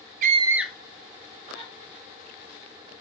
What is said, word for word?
(no speech)